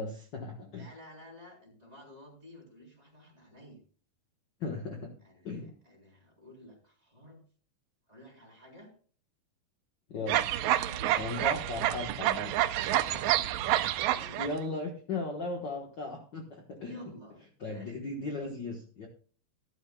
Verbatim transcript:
بس. لا لا لا لا، انت بعد ضاد دي ما تقوليش واحدة واحدة عليا. انا انا هقول لك حرف. هقول لك على حاجة. يلا. يلا بينا، والله متوقع. يلا. طيب دي دي, دي لذيذ.